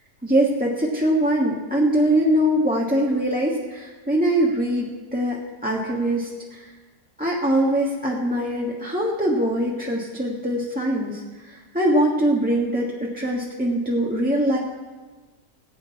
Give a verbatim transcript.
Yes, that's a true one. And do you know what I realized when I read The Alchemist? I always admired how the boy trusted the science. I want to bring that trust into real life